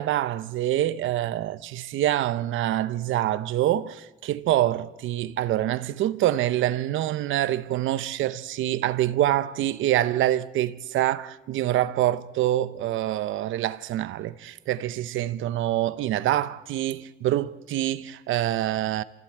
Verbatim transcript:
base, ehm, ci sia un disagio che porti allora innanzitutto nel non riconoscersi adeguati e all'altezza di un rapporto, uhm, relazionale, perché si sentono inadatti, brutti, ehm